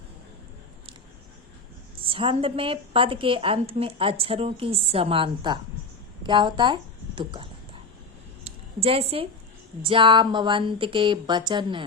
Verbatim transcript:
छंद में पद के अंत में अक्षरों की समानता क्या होता है? तुक कहलाता है। जैसे जामवंत के वचन